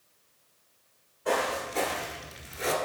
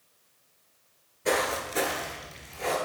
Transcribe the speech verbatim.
(no speech)